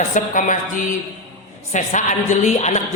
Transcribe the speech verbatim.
resep ka masjid, sesaan jeli anak